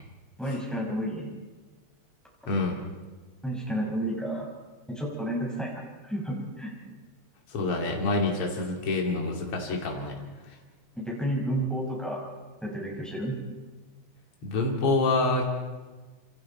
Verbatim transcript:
毎日聞かないと無理。うん。毎日聞かないと無理か。ちょっとめんどくさいな。そうだね。毎日は続けるの難しいかもね。逆に文法とかやって勉強してる？文法は